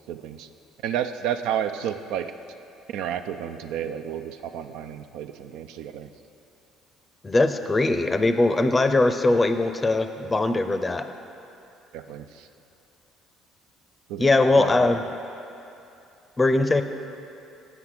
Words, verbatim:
siblings. And that's that's how I still like interact with them today. Like we'll just hop online and play different games together. That's great. I'm able. I'm glad you are still able to bond over that. Definitely. Yeah. Well, uh, what were you gonna say?